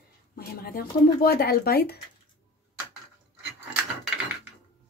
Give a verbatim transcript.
المهم غادي نقوم بوضع البيض.